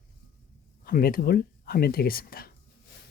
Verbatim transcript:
한 매듭을 하면 되겠습니다.